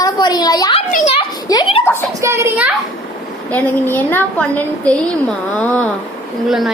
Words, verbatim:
போறீங்களா? யார் நீங்க? என்கிட்ட क्वेश्चंस கேக்குறீங்க? எனக்கு நீ என்ன பண்ணேன்னு தெரியுமா? உங்களை